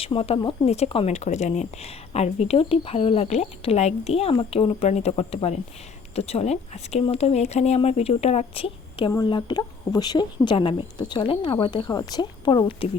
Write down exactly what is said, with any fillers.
মতামত নিচে কমেন্ট করে জানিয়ে। আর ভিডিওটি ভালো লাগলে একটা লাইক দিয়ে আমাকে অনুপ্রাণিত করতে পারেন। তো চলেন আজকের মতো আমি এখানে আমার ভিডিওটা রাখছি। কেমন লাগলো অবশ্যই জানাবেন। তো চলেন আবার দেখা হচ্ছে পরবর্তী ভিডিও।